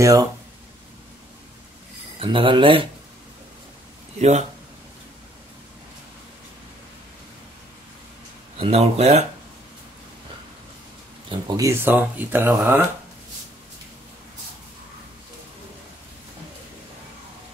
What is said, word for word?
요. 안 나갈래? 이리 와. 안 나올 거야? 좀 거기 있어. 이따가 와.